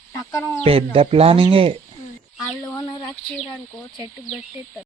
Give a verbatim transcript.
పెద్ద ప్లానింగే. వాళ్ళు ఓనర్ రాక్షసుడు అనుకో చెట్టు గట్టెత్తారు.